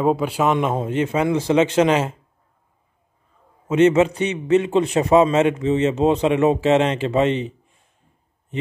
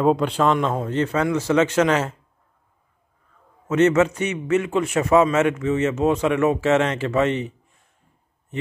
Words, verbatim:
वो परेशान ना हो। ये फाइनल सिलेक्शन है और ये भर्ती बिल्कुल शफाफ मेरिट भी हुई है। बहुत सारे लोग कह रहे हैं कि भाई